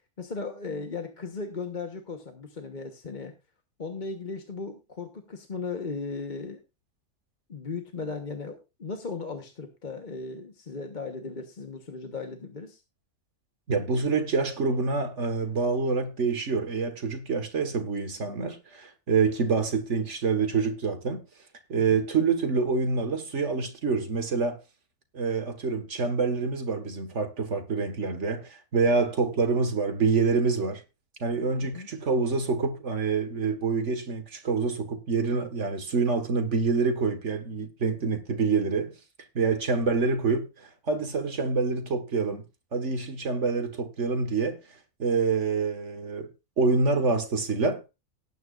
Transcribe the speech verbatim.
Mesela e, yani kızı gönderecek olsak bu sene veya seneye onunla ilgili işte bu korku kısmını e, büyütmeden yani nasıl onu alıştırıp da e, size dahil edebiliriz, sizin bu sürece dahil edebiliriz? Ya bu süreç yaş grubuna e, bağlı olarak değişiyor. Eğer çocuk yaştaysa bu insanlar e, ki bahsettiğin kişiler de çocuk zaten. E, türlü türlü oyunlarla suya alıştırıyoruz. Mesela e, atıyorum çemberlerimiz var bizim farklı farklı renklerde veya toplarımız var, bilyelerimiz var. Hani Hı önce hı. küçük havuza sokup hani e, boyu geçmeyen küçük havuza sokup yerin yani suyun altına bilyeleri koyup yani renkli renkli bilyeleri veya çemberleri koyup hadi sarı çemberleri toplayalım. Hadi yeşil çemberleri toplayalım diye e, oyunlar vasıtasıyla